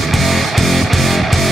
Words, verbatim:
(no speech)